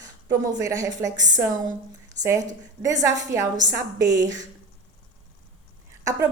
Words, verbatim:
promover a reflexão, certo? Desafiar o saber. A